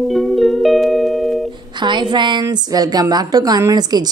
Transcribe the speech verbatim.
Hi friends, welcome back to Convents Kitchen.